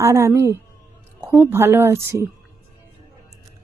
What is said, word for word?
আর আমি খুব ভালো আছি।